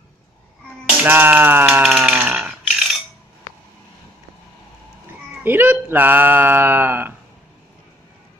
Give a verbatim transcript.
Là. Irut là.